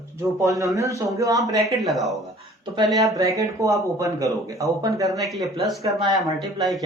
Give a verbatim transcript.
जो पॉलिनोमियल्स होंगे वहां ब्रैकेट लगा होगा, तो पहले आप ब्रैकेट को आप ओपन करोगे। ओपन करने के लिए प्लस करना है, मल्टीप्लाई